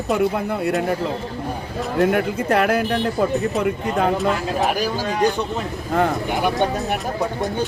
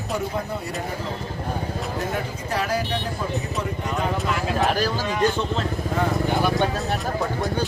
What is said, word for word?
పరుగు పందెం ఈ రెండిట్లో రెండిట్లకి తేడా ఏంటండి? పట్టుకి పరుగుకి దాంట్లో తేడా ఏమన్నా ఇదే సుఖం అండి. చాలా పందెం కంటే పట్టు పందెం